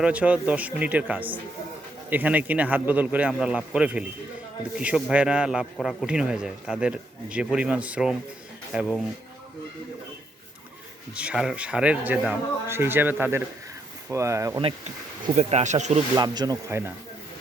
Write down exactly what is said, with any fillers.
খরচ দশ মিনিটের কাজ, এখানে কিনে হাত বদল করে আমরা লাভ করে ফেলি, কিন্তু কৃষক ভাইয়েরা লাভ করা কঠিন হয়ে যায়। তাদের যে পরিমাণ শ্রম এবং সার সারের যে দাম, সেই হিসাবে তাদের অনেক খুব একটা আশাস্বরূপ লাভজনক হয় না।